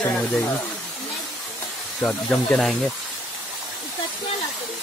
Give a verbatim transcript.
हो जाएगी, जम के नहाएंगे।